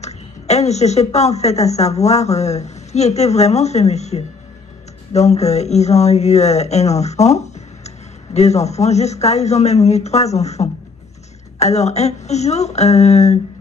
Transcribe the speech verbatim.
Elle ne cherchait pas en fait à savoir euh, qui était vraiment ce monsieur. Donc, euh, ils ont eu euh, un enfant, deux enfants, jusqu'à, ils ont même eu trois enfants. Alors, un jour, euh,